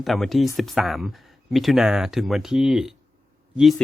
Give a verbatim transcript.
แต่วันที่สิบสามมิถุนาถึงวันที่ยี่สิบ